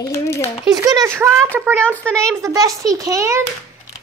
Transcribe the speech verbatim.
Here we go. He's gonna try to pronounce the names the best he can.